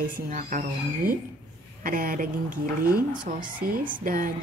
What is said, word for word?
Singa karoni, ada daging giling, sosis, dan